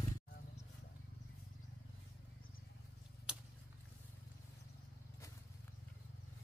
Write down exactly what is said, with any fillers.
(no speech)